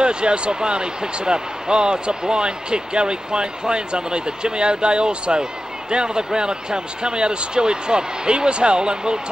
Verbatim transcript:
Sergio Silvani picks it up. Oh, it's a blind kick. Gary Crane, Crane's underneath it. Jimmy O'Day also. Down to the ground it comes. Coming out of Stewie Trott. He was held and will